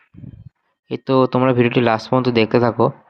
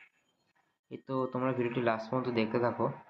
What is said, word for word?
এই তো তোমরা ভিডিওটি লাস্ট পর্যন্ত দেখতে থাকো।